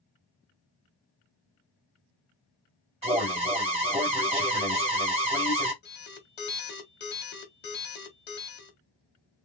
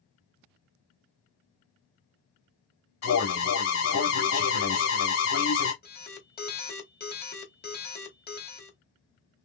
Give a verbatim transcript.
Warning, warning, corporate shipments, please.